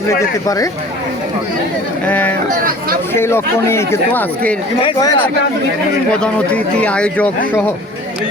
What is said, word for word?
যেতে পারে সেই লক্ষ্য নিয়ে কিন্তু আজকের প্রধান অতিথি আয়োজক সহ